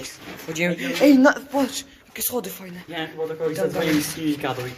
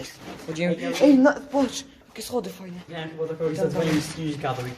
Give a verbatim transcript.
Wchodzimy. Ej, na, patrz, jakie schody fajne. Nie, chyba taką zadzwonię z kimś gadał.